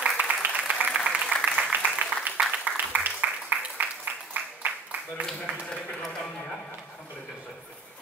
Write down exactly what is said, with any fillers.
Baru bisa kita berdoa ya, sampai selesai.